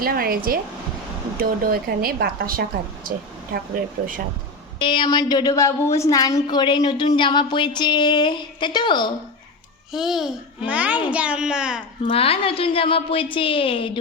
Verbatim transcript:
আর এই যে ডোডো এখানে বাতাসা খাচ্ছে ঠাকুরের প্রসাদ। এ আমার ডোডো বাবু স্নান করে নতুন জামা পরেছে, তাই তো? হ্যাঁ, মা জামা মা নতুন জামা পরেছে।